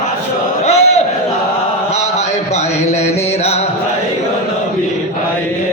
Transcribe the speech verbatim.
হায় পাইলেন এরা